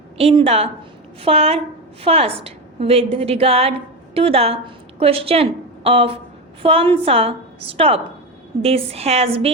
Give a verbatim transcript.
in the far past with regard to the question of firms stop. This has been